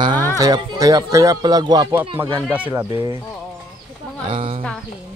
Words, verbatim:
Ah, kaya, kaya, kaya pala gwapo at maganda sila, be. Oo. Mga artistahin.